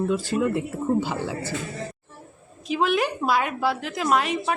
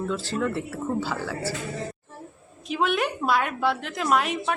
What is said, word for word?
সুন্দর ছিল দেখতে, খুব ভালো লাগছিল। কি বললি? মায়ের বার্থডেতে মাই